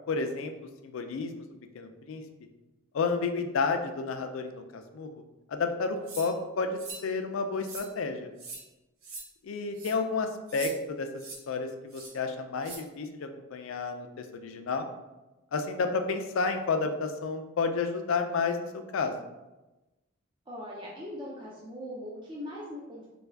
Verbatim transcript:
Por exemplo, os simbolismos do Pequeno Príncipe ou a ambiguidade do narrador em Dom Casmurro, adaptar o foco pode ser uma boa estratégia. E tem algum aspecto dessas histórias que você acha mais difícil de acompanhar no texto original? Assim dá para pensar em qual adaptação pode ajudar mais no seu caso. Olha, em Dom Casmurro, o que mais me